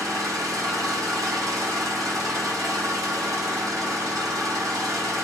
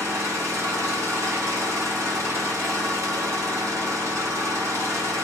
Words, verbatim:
(no speech)